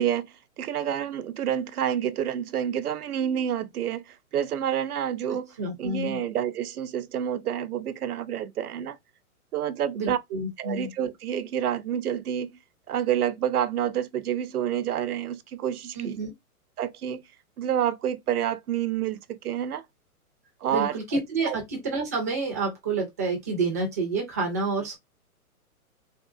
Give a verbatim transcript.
लगती है। लेकिन अगर हम तुरंत खाएँगे, तुरंत सोएँगे तो हमें नींद नहीं आती है। प्लस हमारा ना जो अच्छा, हाँ, ये डाइजेशन सिस्टम होता है वो भी खराब रहता है ना। तो मतलब रात बिल्कुल, की तैयारी हाँ। जो होती है कि रात में जल्दी अगर लगभग आप नौ दस बजे भी सोने जा रहे हैं, उसकी कोशिश हुँ, कीजिए हुँ। ताकि मतलब आपको एक पर्याप्त नींद मिल सके, है ना? और बिल्कुल, कितने अ, कितना समय आपको लगता है कि देना चाहिए खाना और